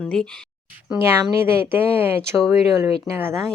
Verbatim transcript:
ఉంది. యామ్నిది అయితే చెవు వీడియోలు పెట్టినా కదా